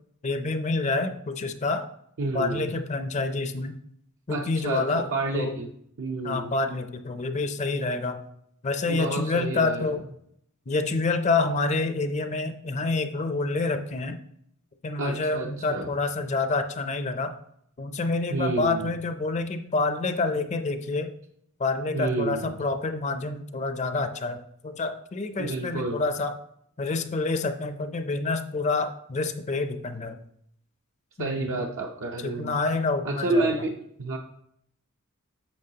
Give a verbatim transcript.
ये भी मिल जाए कुछ इसका। पार्ले हम्म। के फ्रेंचाइजी इसमें, कुकीज अच्छा वाला अच्छा, पार्ले तो। की। हाँ हम्म। पार्ले के, तो ये भी सही रहेगा। वैसे एच बहुत यू एल सही का तो, रहेगा। एच यू एल का हमारे एरिया में यहाँ एक लोग वो ले रखे हैं, लेकिन मुझे अच्छा उनका अच्छा। थोड़ा सा ज़्यादा अच्छा नहीं लगा। उनसे मेरी एक बार बात हुई हम्म। तो बोले कि पार्ले का लेके देखिए, पार्ले का थोड़ा सा हम्म। प्रॉफिट मार्जिन थोड़ा ज़्यादा अच्छा है। सोचा ठीक है, इस पे भी बिल्कुल। थोड़ा सा रिस्क ले सकते हैं, क्योंकि बिजनेस पूरा रिस्क पे ही डिपेंड है। सही बात आप कह रहे जितना हैं। आएगा उतना अच्छा मैं जाएगा। भी, हाँ,